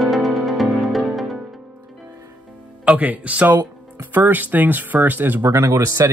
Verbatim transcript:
Okay, so first things first is we're gonna go to settings.